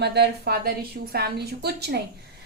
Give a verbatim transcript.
mother father issue family issue कुछ नहीं,